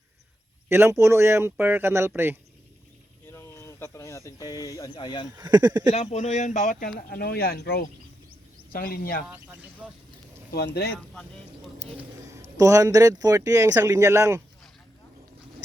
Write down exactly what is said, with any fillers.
Ilang puno yan per kanal, pre? Yun ang tatanungin natin kay Ayan. Ilang puno yan? Bawat kan ano yan, row? Isang linya? two hundred? two hundred forty ang isang linya lang.